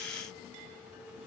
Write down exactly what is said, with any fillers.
(no speech)